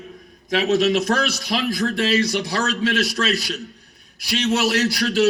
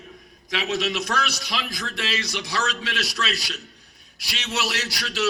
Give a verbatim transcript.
that within the first hundred days of her administration, she will introduce